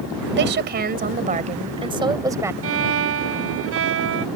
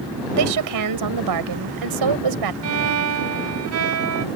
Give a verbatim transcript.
They shook hands on the bargain, and so it was granted.